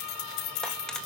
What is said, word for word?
(no speech)